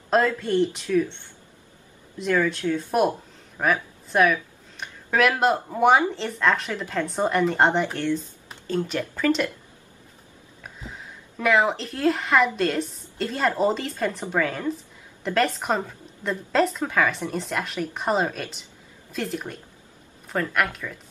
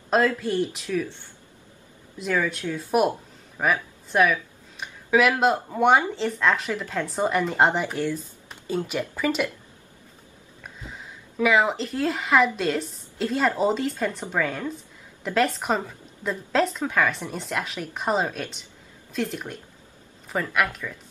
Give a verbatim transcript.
O P two zero two four, right? So remember, one is actually the pencil and the other is inkjet printed. Now, if you had this, if you had all these pencil brands, the best comp the best comparison is to actually color it physically for an accurate